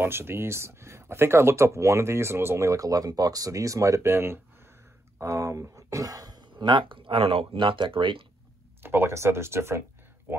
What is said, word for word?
bunch of these. I think I looked up one of these and it was only like eleven bucks. So these might have been, um, not, I don't know, not that great. But like I said, there's different